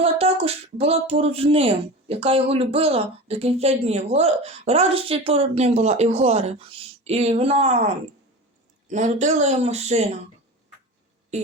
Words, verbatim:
Вона також була поруч з ним, яка його любила до кінця днів. В радості поруч ним була і в горі. І вона народила йому сина.